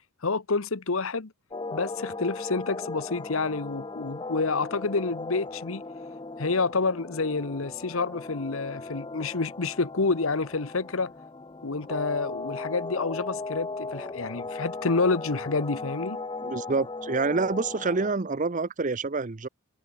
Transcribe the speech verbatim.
هو الconcept واحد، بس اختلاف syntax بسيط يعني، و و وأعتقد إن الPHP هي يعتبر زي الC sharp في ال في ال مش مش مش في الكود يعني، في الفكرة وأنت والحاجات دي، أو JavaScript في الح يعني في حتة الknowledge والحاجات دي، فاهمني؟ بالضبط. يعني لأ بُص خلّينا نقرّبها أكتر، هي شبه الJava